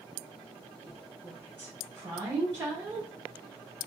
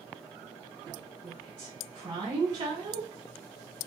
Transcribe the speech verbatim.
Crying child?